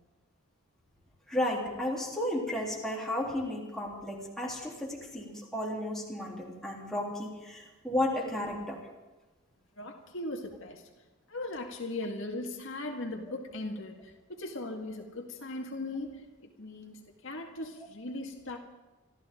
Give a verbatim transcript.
Right, I was so impressed by how he made complex astrophysics seems almost mundane and Rocky. What a character. Rocky was the best. I was actually a little sad when the book ended, which is always a good sign for me. It means the characters really stuck.